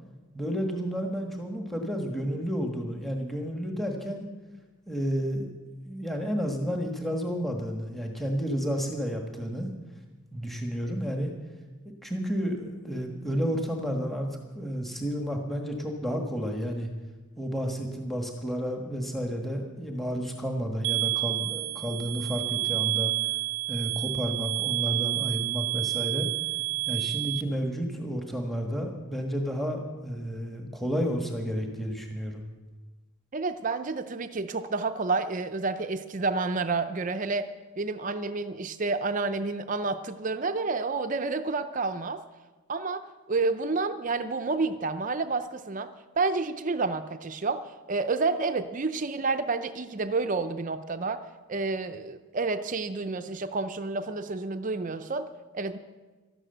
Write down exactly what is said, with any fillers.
Böyle durumların ben çoğunlukla biraz gönüllü olduğunu, yani gönüllü derken e, yani en azından itiraz olmadığını, yani kendi rızasıyla yaptığını düşünüyorum. Yani çünkü e, böyle ortamlardan artık e, sıyrılmak bence çok daha kolay. Yani o bahsettiğim baskılara vesairede maruz kalmadan ya da kal, kaldığını fark ettiği anda e, koparmak, onlardan ayrılmak vesaire. Yani şimdiki mevcut ortamlarda bence daha e, kolay olsa gerek diye düşünüyorum. Evet, bence de tabii ki çok daha kolay. Ee, özellikle eski zamanlara göre, hele benim annemin işte anneannemin anlattıklarına göre o devede kulak kalmaz. Ama e, bundan, yani bu mobbingden, mahalle baskısına bence hiçbir zaman kaçış yok. Ee, özellikle evet, büyük şehirlerde bence iyi ki de böyle oldu bir noktada. Ee, evet, şeyi duymuyorsun, işte komşunun lafını sözünü duymuyorsun. Evet,